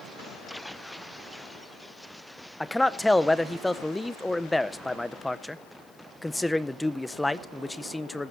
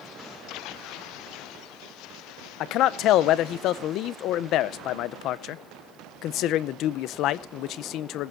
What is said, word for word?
I cannot tell whether he felt relieved or embarrassed by my departure, considering the dubious light in which he seemed to regard